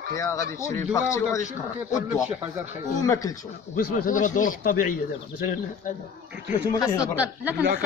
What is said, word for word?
يا غادي تشري الفاكتور وغادي تقرا ودواء وما كلتو. وبالنسبه دابا الظروف الطبيعيه دابا مثلا هذا كيفاش هما غادي